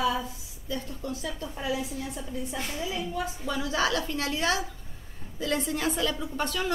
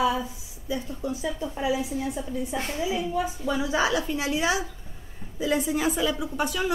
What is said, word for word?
de estos conceptos para la enseñanza-aprendizaje de lenguas. Bueno, ya la finalidad de la enseñanza, la preocupación no